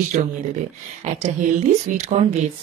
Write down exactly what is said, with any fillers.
জমিয়ে দেবে। একটা হেলদি সুইট কর্ন ভেজ